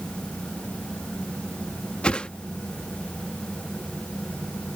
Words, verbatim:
(no speech)